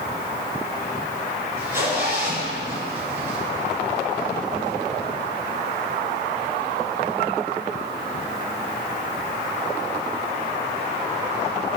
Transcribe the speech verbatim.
(no speech)